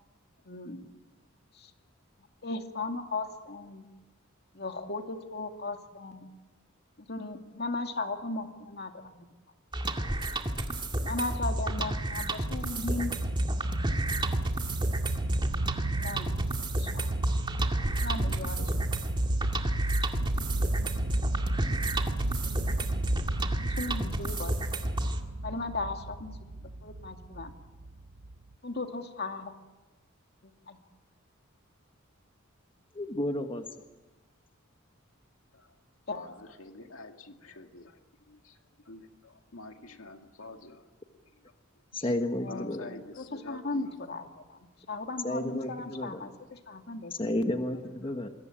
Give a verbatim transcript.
احسان قاسم یا خودت و قاسم میدونی نه من شهاب مافیا ندارم من حتی اگر مافیا باشه میگیم ولی من در اشراف میتونی به خودت مجبورم چون دوتا شهر برو قاسم بازی خیلی عجیب شده مایکشون از بازه سعید مایکی دوتا شهر هم میتونه شهر هم سعید مایکی سعید مایکی ببن